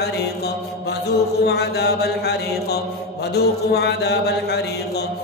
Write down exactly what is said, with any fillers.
الحريق وذوقوا عذاب الحريق وذوقوا عذاب الحريق